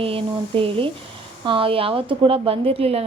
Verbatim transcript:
ಏನು ಅಂತೇಳಿ ಯಾವತ್ತೂ ಕೂಡ ಬಂದಿರಲಿಲ್ಲ